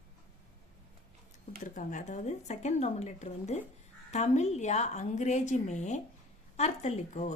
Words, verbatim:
கொடுத்துருக்காங்க. அதாவது second Roman letter வந்து தமிழ் या अंग्रेजी में अर्थ लिखो.